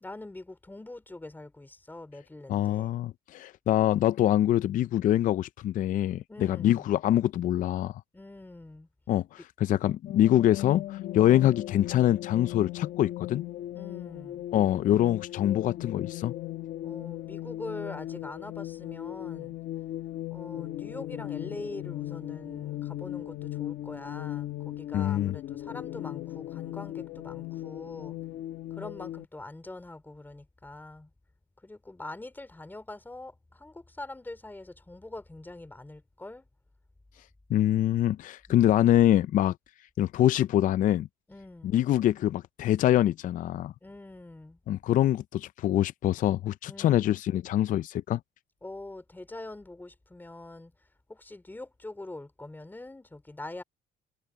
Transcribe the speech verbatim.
나는 미국 동부 쪽에 살고 있어, 메릴랜드에. 아, 나, 나도 안 그래도 미국 여행 가고 싶은데 내가 음, 미국을 아무것도 몰라. 음, 어, 그래서 약간 미국에서 여행하기 괜찮은 장소를 찾고 있거든? 음. 어, 요런 혹시 정보 같은 거 있어? 어, 미국을 아직 안 와봤으면, 어, 뉴욕이랑 엘에이를 우선은 가보는 것도 좋을 거야. 거기가 음, 아무래도 사람도 많고, 관광객도 많고, 그런 만큼 또 안전하고 그러니까. 그리고 많이들 다녀가서 한국 사람들 사이에서 정보가 굉장히 많을걸? 음. 근데 나는 막 이런 도시보다는 음, 미국의 그 막 대자연 있잖아. 음, 음, 그런 것도 좀 보고 싶어서 혹시 추천해 줄 음. 수 있는 장소 있을까? 어, 대자연 보고 싶으면 혹시 뉴욕 쪽으로 올 거면은 저기 나야